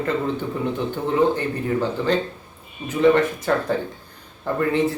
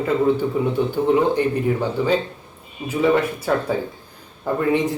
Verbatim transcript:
একটা গুরুত্বপূর্ণ তথ্যগুলো এই ভিডিওর মাধ্যমে জুলাই মাসের চার তারিখ আপনি নিজে